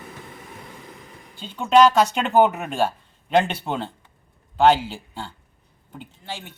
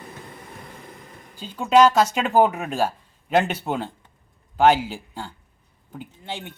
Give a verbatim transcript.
ചിക്കുട്ട custard powder ഇടുക രണ്ട് spoon പാലിൽ. ആ പിടി നന്നായി മിക്സ്